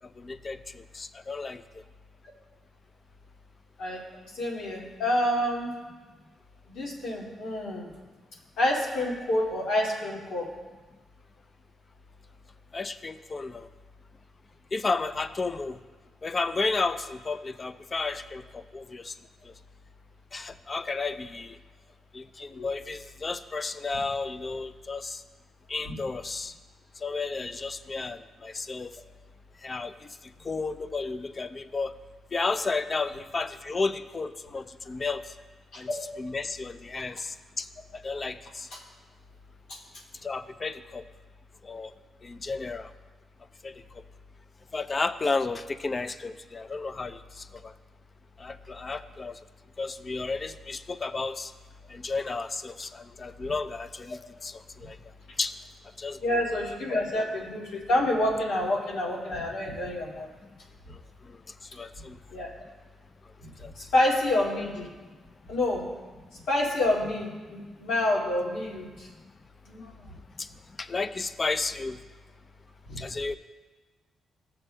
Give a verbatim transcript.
carbonated drinks. I don't like them. I same here. Um, this thing, mm, ice cream cone or ice cream cup. Ice cream cone now. If I'm at home, oh, but if I'm going out in public, I'll prefer ice cream cup, obviously, because how can I be looking? But if it's just personal, you know, just indoors, somewhere that's just me and myself, I'll eat the cone, nobody will look at me. But if you're outside now, in fact, if you hold the cone too much, it will melt and it will be messy on the hands. I don't like it. So I prefer the cup for in general. I prefer the cup. In fact, I have plans of taking ice cream today. I don't know how you discovered. I had, pl- I had plans of because we already we spoke about enjoying ourselves, and it had been long I actually did something like that. I've just been. Yeah, so you should give yourself a good treat. Can't be working and working and working and you're not enjoying your money. Mm, so I think Yeah. I'll do that. Spicy or medium? No. Spicy or medium? Mild or mild? Like it spicy, oh. I say